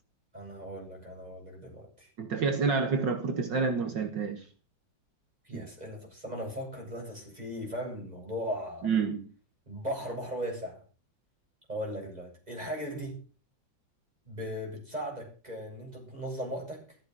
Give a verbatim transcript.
انا هقول لك انا هقول لك دلوقتي. انت في اسئله على فكره المفروض تسالها انت ما سالتهاش. في اسئله، طب استنى انا بفكر دلوقتي، اصل في فاهم الموضوع امم بحر بحر واسع. هقول لك دلوقتي ايه الحاجه دي ب... بتساعدك ان انت تنظم وقتك.